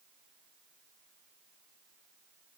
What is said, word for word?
(no speech)